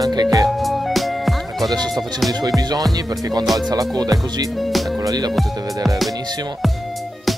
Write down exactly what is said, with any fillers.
Anche che ecco, adesso sta facendo i suoi bisogni, perché quando alza la coda è così, eccola lì, la potete vedere benissimo.